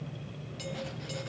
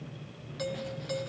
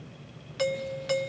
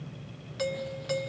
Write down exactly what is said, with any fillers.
(no speech)